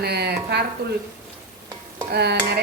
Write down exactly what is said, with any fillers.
காரத்தூள் நிறைய